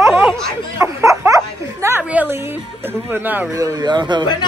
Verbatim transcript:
Not really. But not really. I don't know.